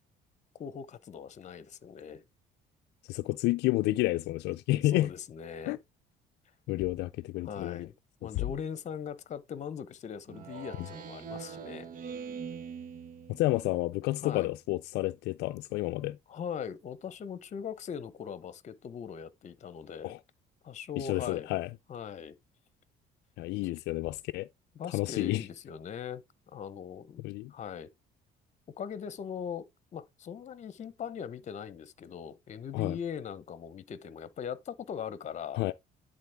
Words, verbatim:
広報活動はしないですよね。そこ追求もできないですもんね、正そうで直。すね。無料で開けてくれてるのに。はい。まあ、常連さんが使って満足してりゃそれでいいやっていうのもありますしね。松山さんは部活とかでははスポーツされてたんですか、今まで。はい。私も中学生の頃はバスケットボールをやっていたので、多少、一緒ですね。はい。はい。はい。いや、いいですよね、バスケ。バス楽しケいいでい。すよね。あの、無理。はい。おかげでその、まあ、そんなに頻繁には見てないんですけど、はい。エヌビーエー なんかも見てても、やっぱりやったことがあるから、はい。